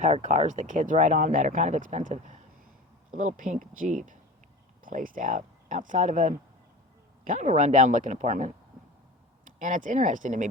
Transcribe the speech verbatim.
powered cars that kids ride on that are kind of expensive. A little pink Jeep placed out outside of a kind of a rundown looking apartment. And it's interesting to me